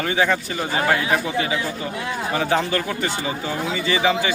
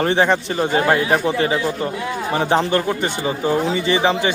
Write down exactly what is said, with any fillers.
ভালোই দেখাচ্ছিল যে ভাই এটা কত এটা কত মানে দাম দর করতেছিল, তো উনি যে দাম চাই